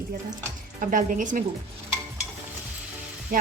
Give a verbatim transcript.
दिया था। अब डाल देंगे इसमें गुड़।